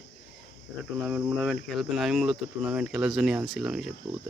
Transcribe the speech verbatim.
Tournament tournament খেলবেন, আমি মূলত টুর্নামেন্ট খেলার জন্যই আনছিলাম এইসব কবুতর।